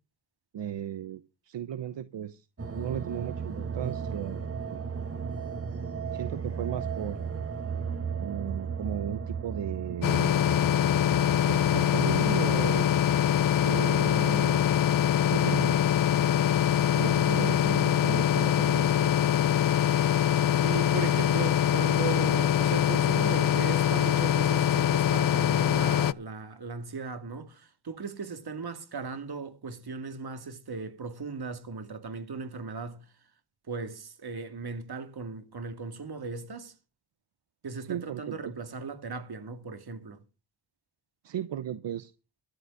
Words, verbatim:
Eh, simplemente pues no le tomé mucha importancia. Siento que fue más por mm, como un tipo de, sí, Y por ejemplo, cuando, o sea, tú siendo que esta muchas veces es donde está la, la, la ansiedad, ¿no? ¿Tú crees que se está enmascarando cuestiones más este, profundas como el tratamiento de una enfermedad, pues, eh, mental con, con el consumo de estas? Que se esté sí, porque tratando de pues, reemplazar la terapia, ¿no? Por ejemplo. sí, porque pues